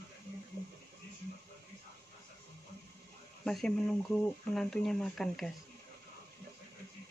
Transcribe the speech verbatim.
Masih menunggu menantunya makan, guys.